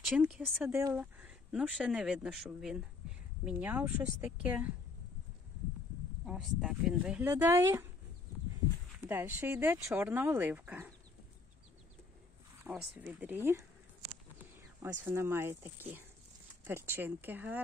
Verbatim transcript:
Чинки садила, ну ще не видно, щоб він міняв щось таке. Ось так він виглядає. Далі йде чорна оливка. Ось в відрі. Ось вона має такі перчинки гарні.